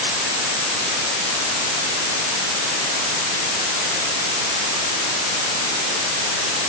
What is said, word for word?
(no speech)